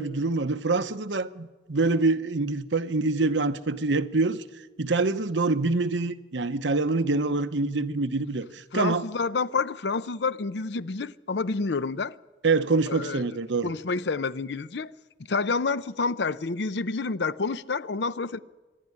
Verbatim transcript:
bir durum vardı. Fransa'da da böyle bir İngiliz, İngilizce bir antipati hep duyuyoruz. İtalya'da da doğru bilmediği, yani İtalyanların genel olarak İngilizce bilmediğini biliyor. Fransızlardan tamam. farkı Fransızlar İngilizce bilir ama bilmiyorum der. Evet, konuşmak ee, istemezler, doğru. Konuşmayı sevmez İngilizce. İtalyanlar ise tam tersi, İngilizce bilirim der, konuş der, ondan sonra